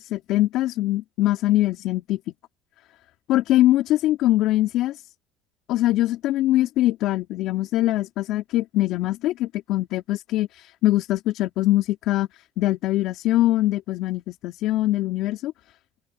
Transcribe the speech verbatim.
setentas, más a nivel científico, porque hay muchas incongruencias. O sea, yo soy también muy espiritual, pues digamos de la vez pasada que me llamaste, que te conté pues que me gusta escuchar pues música de alta vibración, de pues manifestación del universo.